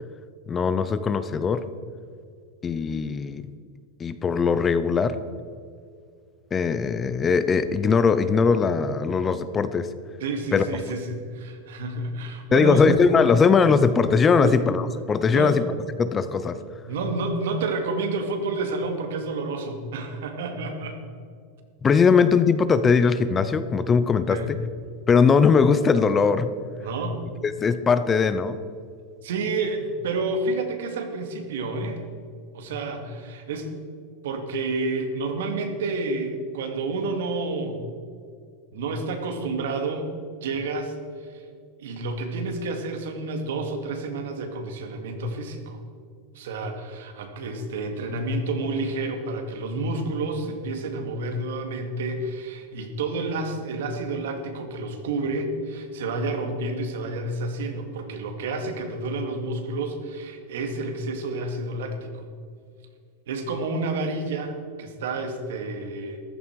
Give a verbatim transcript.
No, no soy conocedor y, y por lo regular eh, eh, eh, ignoro, ignoro la- lo- los deportes. Sí, sí, Pero sí, sí, sí. te digo, soy, soy malo, soy malo en los deportes. Yo no nací para los deportes, yo nací No, para hacer otras cosas. no, no, no te recomiendo el fútbol de salón porque es doloroso. Precisamente un tiempo traté de ir al gimnasio, como tú me comentaste, pero no, no me gusta el dolor. ¿No? Es, es parte de, ¿no? Sí, pero fíjate que es al principio, ¿eh? O sea, es porque normalmente cuando uno no, no está acostumbrado, llegas y lo que tienes que hacer son unas dos o tres semanas de acondicionamiento físico. O sea, a- este entrenamiento muy ligero para que los músculos se empiecen a mover nuevamente y todo el, as- el ácido láctico que los cubre se vaya rompiendo y se vaya deshaciendo, porque lo que hace que te duelan los músculos es el exceso de ácido láctico. Es como una varilla que está, este,